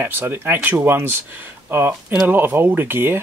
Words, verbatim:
So the actual ones are in a lot of older gear,